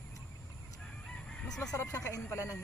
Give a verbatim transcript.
Mas masarap siyang kainin pala ng